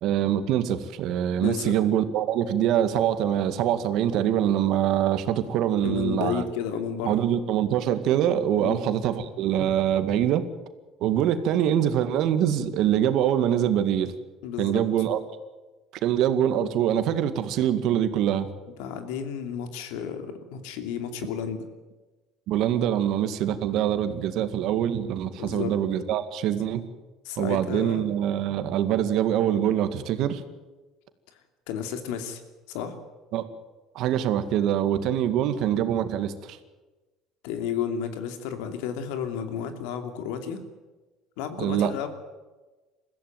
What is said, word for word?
آه، اتنين صفر. آه، ميسي جاب جول الاولاني في الدقيقه سبعة وسبعين تقريبا، لما شاط الكره من من بعيد كده، اه من حدود بره. ال تمنتاشر كده، وقام حاططها في البعيده. والجول الثاني انزي فرنانديز اللي جابه اول ما نزل بديل. كان جاب جون بالظبط. ار كان جاب جون ار اتنين. انا فاكر تفاصيل البطوله دي كلها. بعدين ماتش ماتش ايه ماتش بولندا. بولندا لما ميسي دخل ضيع ضربه الجزاء في الاول، لما اتحسبت ضربه بالظبط. جزاء على تشيزني. ساعتها وبعدين آه، الفاريز جاب اول جول لو تفتكر. كان اسيست ميسي، صح. اه، حاجه شبه كده. وتاني جون كان جابه ماكاليستر. تاني جون ماكاليستر. بعد كده دخلوا المجموعات، لعبوا كرواتيا. لعب كرواتيا لا، لعب